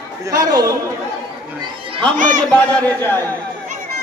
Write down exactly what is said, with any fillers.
কারণ আমরা যে বাজারে যাই